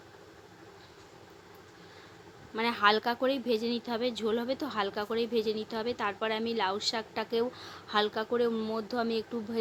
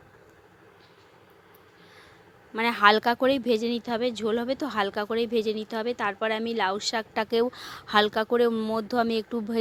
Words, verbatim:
মানে হালকা করেই ভেজে নিতে হবে, ঝোল হবে তো হালকা করেই ভেজে নিতে হবে। তারপরে আমি লাউ শাকটাকেও হালকা করে মধ্যে আমি একটু